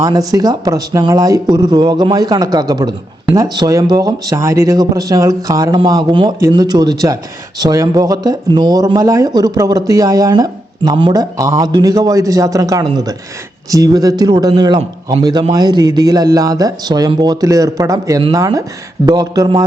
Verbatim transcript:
മാനസിക പ്രശ്നങ്ങളായി ഒരു രോഗമായി കണക്കാക്കപ്പെടുന്നു. എന്നാൽ സ്വയംഭോഗം ശാരീരിക പ്രശ്നങ്ങൾക്ക് കാരണമാകുമോ എന്ന് ചോദിച്ചാൽ സ്വയംഭോഗത്തെ നോർമലായ ഒരു പ്രവൃത്തിയായാണ് നമ്മുടെ ആധുനിക വൈദ്യശാസ്ത്രം കാണുന്നത്. ജീവിതത്തിലുടനീളം അമിതമായ രീതിയിലല്ലാതെ സ്വയംഭോഗത്തിൽ ഏർപ്പെടാം എന്നാണ് ഡോക്ടർമാർ